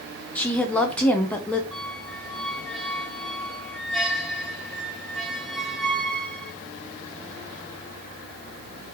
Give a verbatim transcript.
She had loved him but little.